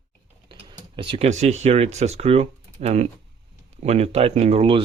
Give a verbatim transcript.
As you can see here, it's a screw, and when you're tightening or loosening